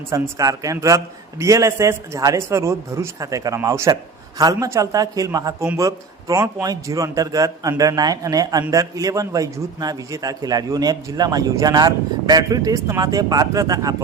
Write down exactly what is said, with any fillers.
સંસ્કાર કેન્દ્ર DLSS Zadeshwar road Bharuch ખાતે કરવામાં આવશે. હાલમાં ચાલતા ખેલ મહાકુંભ ત્રણ પોઈન્ટ ઝીરો અંતર્ગત અંડર નાઇન અને અંડર ઇલેવન વય જૂથના વિજેતા ખેલાડીઓને જિલ્લામાં યોજાનાર બેટરી ટેસ્ટ માટે પાત્રતા આપવા